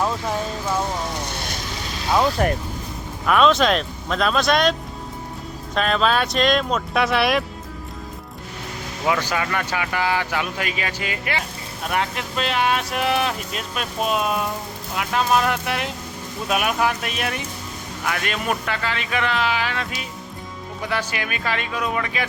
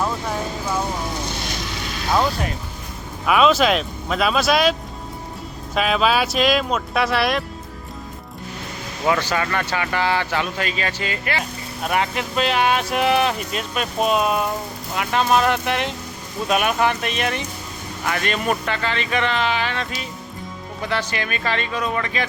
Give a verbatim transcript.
આવો સાહેબ, આવો આવો આવો સાહેબ, આવો સાહેબ. મજામાં સાહેબ? સાહેબ આયા છે મોટા સાહેબ. વરસાદના છાંટા ચાલુ થઈ ગયા છે. એ રાકેશભાઈ આયા છે, હિતેશભાઈ આંટા મારે અત્યારે. હું દલાલ ખાવાની તૈયારી. આજે મોટા કારીગર આવ્યા નથી તો બધા સેમી કારીગરો વળગ્યા